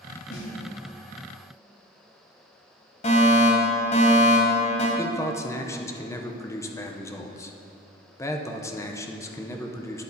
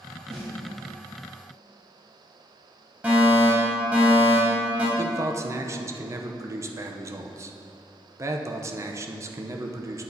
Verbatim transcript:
Good thoughts and actions can never produce bad results. Bad thoughts and actions can never produce